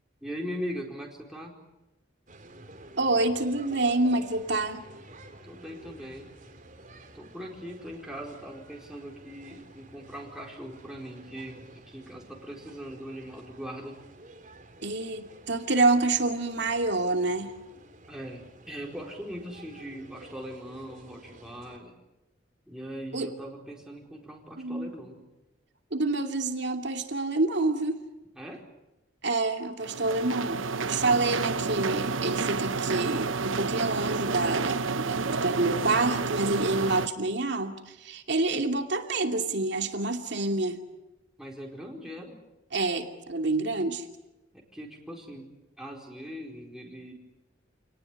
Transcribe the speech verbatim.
E aí, minha amiga, como é que você tá? Oi, tudo bem? Como é que você tá? Tô bem também. Tô por aqui, tô em casa, tava pensando aqui em comprar um cachorro pra mim, que aqui em casa tá precisando de um animal de guarda. E tanto queria um cachorro maior, né? É, é, eu gosto muito assim de pastor alemão, Rottweiler. E O, aí eu tava pensando em comprar um pastor alemão. o do meu vizinho é um pastor alemão, viu? É? É, é um pastor alemão. Eu te falei, né, que ele fica aqui um pouquinho longe da, da, de perto do meu quarto, mas ele, ele late bem alto. Ele, ele bota medo, assim, acho que é uma fêmea. Mas é grande, é? É, ela é bem grande. É que, tipo assim, às vezes ele